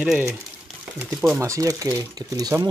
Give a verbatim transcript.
Mire el tipo de masilla que, que utilizamos.